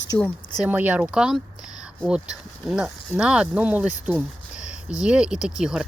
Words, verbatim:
Це моя рука от, на, на одному листу. Є і такі